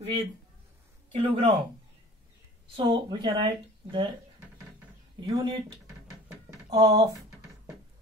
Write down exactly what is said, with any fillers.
with kilogram. So we can write the unit of